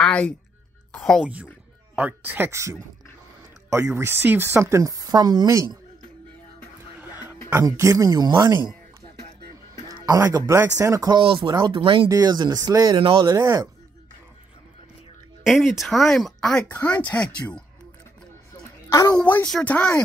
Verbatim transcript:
I call you or text you or you receive something from me, I'm giving you money. I'm like a black Santa Claus without the reindeers and the sled and all of that. Anytime I contact you, I don't waste your time.